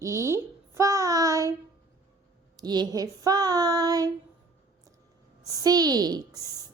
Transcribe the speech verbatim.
E five. ये है five. Six.